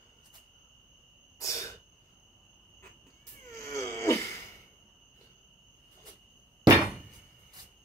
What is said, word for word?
(no speech)